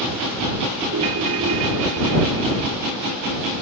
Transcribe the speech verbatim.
(no speech)